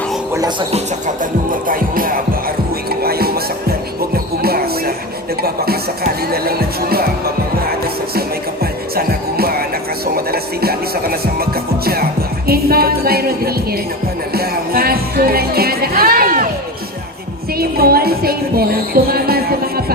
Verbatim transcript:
Wala sagot sa katanungan, tayo nga ba aruy? Kung ayaw masaktan, huwag nang pumasa. Nagbabakasakali na lang na tsumapa. Mga dasal sa may kapal, sana gumana. Kaso madalas tika, isa ka na sa magkakutsaba. Inbound by Rodriguez. Pass to Ranyada. Ay! Same ball, same ball. Tumama sa mga